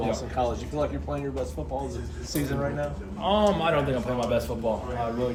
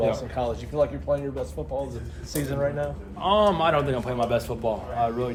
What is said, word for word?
Also in college, you feel like you're playing your best football this season right now? Um, I don't think I'm playing my best football. I really